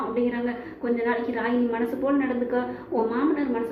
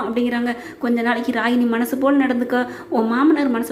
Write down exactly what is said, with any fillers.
அப்படிங்கிறாங்க. கொஞ்ச நாளைக்கு ராகினி மனசு போல் நடந்துக்க, உன் மாமனார் மனசு